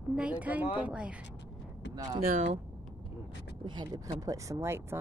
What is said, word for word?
Nighttime boat life. No. No. We had to come put some lights on.